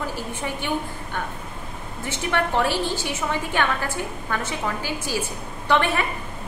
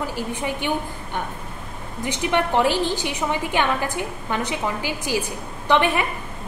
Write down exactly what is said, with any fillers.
এই বিষয়ে কেউ দৃষ্টিপাত করেইনি, সেই সময় থেকে আমার কাছে মানুষের কন্টেন্ট চেয়েছে। তবে হ্যাঁ,